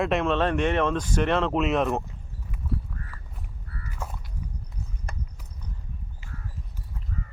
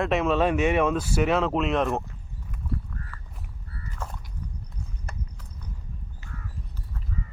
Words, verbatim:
டைம்லலாம் இந்த ஏரியா வந்து சரியான கூலிங்காக இருக்கும்.